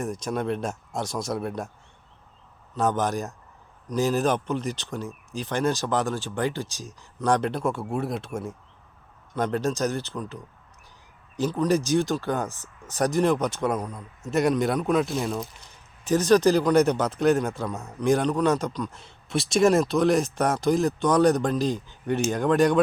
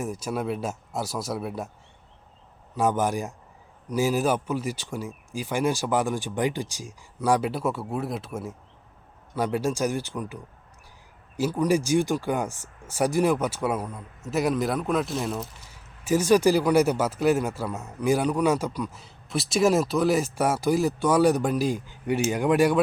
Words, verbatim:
చిన్న బిడ్డ ఆరు సంవత్సరాల బిడ్డ నా భార్య నేనేదో అప్పులు తెచ్చుకొని ఈ ఫైనాన్షియల్ బాధ నుంచి బయట వచ్చి నా బిడ్డకు ఒక గూడు కట్టుకొని నా బిడ్డను చదివించుకుంటూ ఇంకుండే జీవితం సద్వినియోగపరచుకోవాలనుకున్నాను. అంతేగాని మీరు అనుకున్నట్టు నేను తెలుసో తెలియకుండా అయితే బతకలేదు మిత్రమా. మీరు అనుకున్నంత పుష్టిగా నేను తోలేస్తా తోయలేదు తోలలేదు బండి వీడు ఎగబడి ఎగబడి